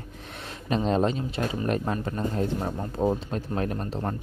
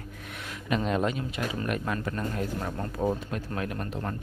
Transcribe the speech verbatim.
Nang ngai lo nyum chai tum lai ban penang hai semua bang pon tumai tumai dengan toman